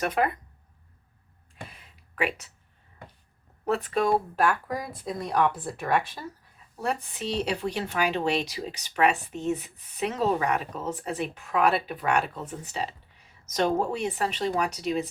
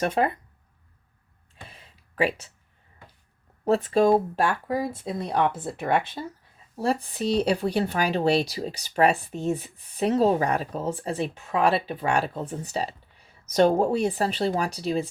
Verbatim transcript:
So far? Great. Let's go backwards in the opposite direction. Let's see if we can find a way to express these single radicals as a product of radicals instead. So what we essentially want to do is